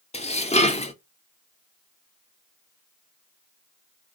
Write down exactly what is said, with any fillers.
(no speech)